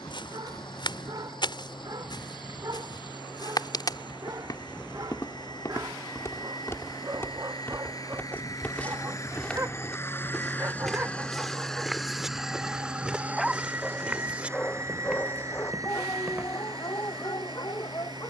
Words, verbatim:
(no speech)